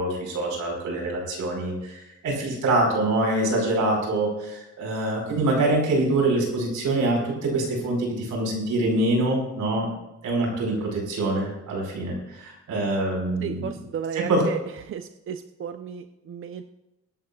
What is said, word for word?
sui social, con le relazioni, è filtrato, no, è esagerato. Ehm, quindi magari anche ridurre l'esposizione a tutte queste fonti che ti fanno sentire meno, no, è un atto di protezione alla fine. Sì, Ehm, forse dovrei se qual anche es espormi me